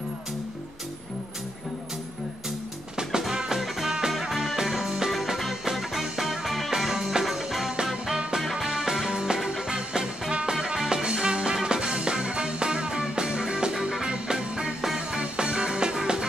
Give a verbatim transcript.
(no speech)